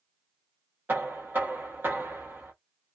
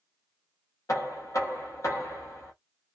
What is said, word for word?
(no speech)